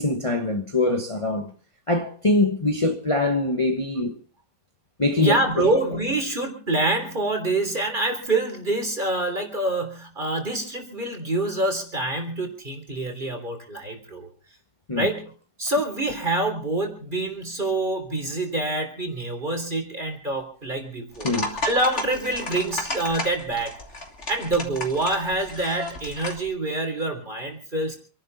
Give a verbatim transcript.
in time when tourists are around. I think we should plan maybe making a Yeah, bro, we should plan for this, and I feel this uh, like uh, uh, this trip will gives us time to think clearly about life, bro. Hmm. Right? So we have both been so busy that we never sit and talk like before. A long trip will brings uh, that back, and the Goa has that energy where your mind feels